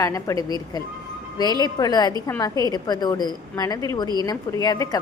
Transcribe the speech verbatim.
காணப்படுவீர்கள். வேலைப்பளு அதிகமாக இருப்பதோடு மனதில் ஒரு இனம் புரியாத